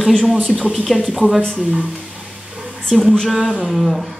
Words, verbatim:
région subtropicale qui provoque ces, ces rougeurs. Euh,